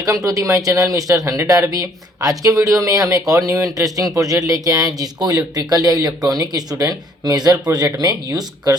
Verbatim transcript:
Welcome to the my channel mister hundred RB. आज के video में हम एक और न्यू इंटरेस्टिंग प्रोजेक्ट लेके आए हैं जिसको इलेक्ट्रिकल या इलेक्ट्रॉनिक स्टूडेंट मेजर प्रोजेक्ट में यूज़ कर